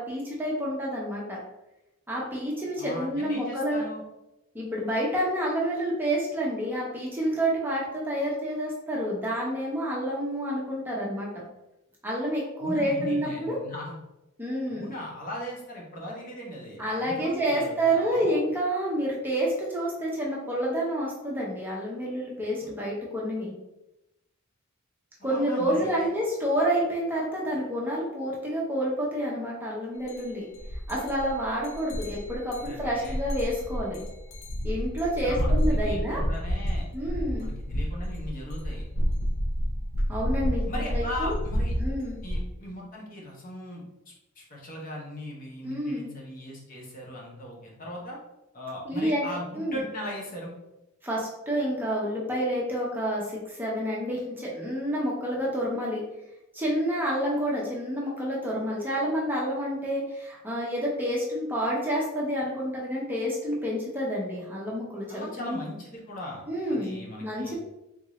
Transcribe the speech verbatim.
పీచు టైప్ ఉంటదనమాట. ఆ పీచుని ఆ! చిన్న దీన్నేం ముక్కలుగా చేస్తారు? ఇప్పుడు బయట అన్ని అల్లం వెల్లుల్లి పేస్టులండి. ఆ పీచులతోటి వాటితో తయారు చేసేస్తారు. దాన్నేమో అల్లము అనుకుంటారనమాట. అల్లం ఎక్కువ అవునా రేట్ అండి? ఉన్నప్పుడు నాకు హ్మ్. అవునా! అలా చేస్తారా? ఇప్పటిదాకా తెలీదండి అది. అలాగే ఇంతవరకు చేస్తారు. చాలా ఇంకా మీరు టేస్ట్ చూస్తే చిన్న పుల్లదనం వస్తదండి. అల్లం వెల్లుల్లి పేస్ట్ బయట కొన్నివి. కొన్ని అవునా అండి? రోజులంటే స్టోర్ అయిపోయిన తర్వాత దాని గుణాలు పూర్తిగా కోల్పోతాయన్నమాట అల్లం వెల్లుల్లి. అసలలా వాడకూడదు. ఎప్పటికప్పుడు అంటే ఫ్రెష్‌గా వేసుకోవాలి. ఇంట్లో యాహ్! మనకు చేసుకున్నదైనా తెలియకుండానే హ్మ్. మనకి తెలియకుండానే ఇన్ని జరుగుతాయి. అవునండి. మరి అలా అసలైతే మరి హ్మ్. ఈ ఈ మొత్తానికి రసం స్ స్పెషల్‌గా అన్ని ఇవి హ్మ్. ఇంగ్రీడియెంట్స్ అవి ఏసి చేశారు అంతా ఓకే. తర్వాత ఆహ్, ఈ మరి ఆ ఐ హ్మ్. గుడ్డొట్టిని ఎలా ఏసారు? ఫస్ట్ ఇంకా ఉల్లిపాయలైతే ఒక ఆరు, ఏడు అండి. చిన్న ముక్కలుగా తురమాలి. చిన్న అల్లం కూడా చిన్న ముక్కల్లో తురమాలి. చాలామంది అల్లం అంటే ఆహ్, ఏదో టేస్ట్‌ని పాడు చేస్తది అనుకుంటారు గానీ, టేస్ట్‌ని పెంచుతదండి అల్లం ముక్కలు. అల్లం చాలా చాలా మంచిది కూడా. హ్మ్. అది మనకి మంచిది.